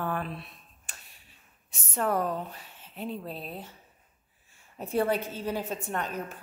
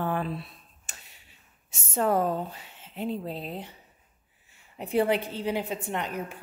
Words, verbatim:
Um, so anyway, I feel like even if it's not your